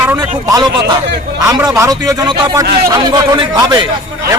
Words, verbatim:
কারণে খুব ভালো কথা। আমরা ভারতীয় জনতা পার্টি সাংগঠনিকভাবে